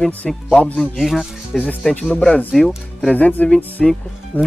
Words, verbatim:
vinte e cinco povos indígenas existentes no Brasil, trezentos e vinte e cinco